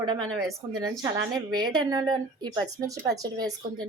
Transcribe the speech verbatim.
కూడా మనం వేసుకుని తినచ్చు. అలానే వేడి అన్నంలో ఈ పచ్చిమిర్చి పచ్చడి వేసుకుని తిన